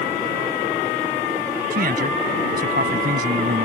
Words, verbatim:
She entered, took off her things in the room,